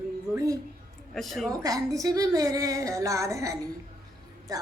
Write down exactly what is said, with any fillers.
ਬੁੜੀ ਅੱਛਾ ਉਹ ਕਹਿੰਦੀ ਸੀ ਵੀ ਮੇਰੇ ਔਲਾਦ ਹੈ ਨਹੀਂ